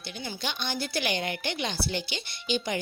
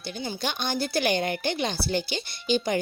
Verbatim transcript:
എന്നിട്ട് നമുക്ക് ആദ്യത്തെ ലെയറായിട്ട് ഗ്ലാസ്സിലേക്ക് ഈ പഴുത്ത